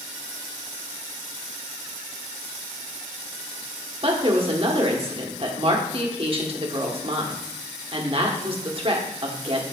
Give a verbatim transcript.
But there was another incident that marked the occasion to the girl's mind, and that was the threat of get